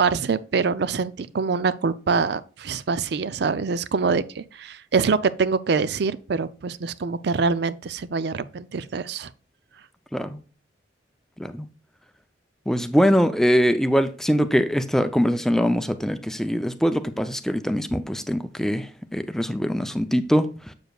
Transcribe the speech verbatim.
preocuparse, pero lo sentí como una culpa pues vacía, ¿sabes? Es como de que es lo que tengo que decir, pero pues no es como que realmente se vaya a arrepentir de eso. Claro, claro. Pues bueno, eh, igual siento que esta conversación la vamos a tener que seguir después. Lo que pasa es que ahorita mismo pues tengo que eh, resolver un asuntito.